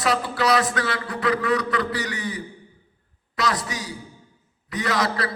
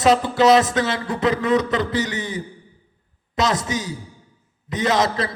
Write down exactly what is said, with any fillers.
satu kelas dengan gubernur terpilih, pasti dia akan